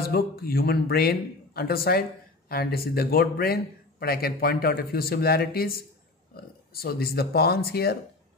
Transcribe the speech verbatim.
book, human brain underside, and this is the goat brain, but I can point out a few similarities. Uh, so this is the pons here,